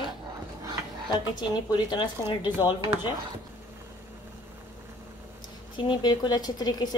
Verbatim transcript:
ताकि चीनी पूरी तरह से अंदर डिज़ोल्व हो जाए। चीनी बिल्कुल अच्छे तरीके से